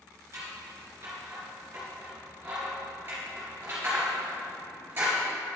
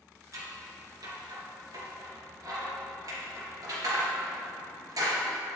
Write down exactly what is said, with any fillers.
(no speech)